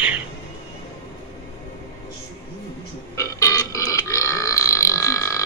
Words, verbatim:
(no speech)